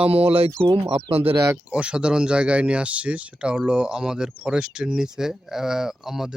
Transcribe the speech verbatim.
আসসালামু আলাইকুম। আপনাদের এক অসাধারণ জায়গায় নিয়ে আসছি, সেটা হলো আমাদের ফরেস্টের নিচে আমাদের